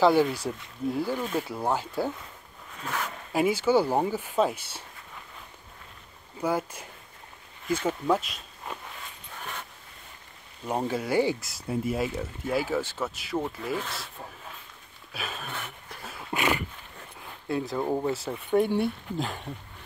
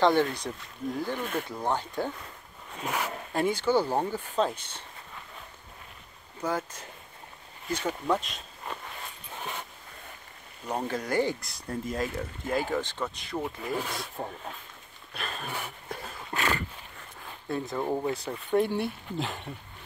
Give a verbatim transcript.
colour is a little bit lighter, and he's got a longer face, but he's got much longer legs than Diego. Diego's got short legs. Enzo always so friendly.